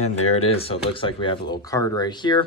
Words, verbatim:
And there it is. So it looks like we have a little card right here.